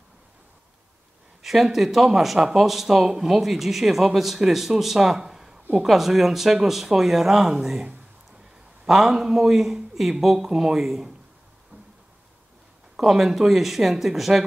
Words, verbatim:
Święty Tomasz apostoł mówi dzisiaj wobec Chrystusa ukazującego swoje rany: Pan mój i Bóg mój. Komentuje święty Grzegorz